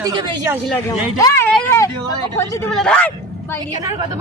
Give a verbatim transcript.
থেকে বেশি আসি লাগে এই এই এই ফোন দিতে বলে ভাই ভাই কেনার কত